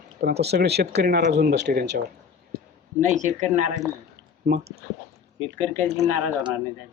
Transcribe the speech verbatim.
पण आता सगळे शेतकरी नाराज होऊन बसले त्यांच्यावर. नाही, शेतकरी नाराज नाही. मग शेतकरी कधी नाराज होणार नाही.